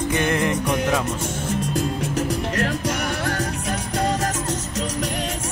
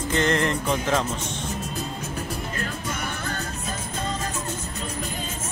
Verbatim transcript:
que encontramos.